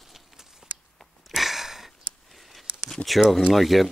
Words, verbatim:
Ничего, многие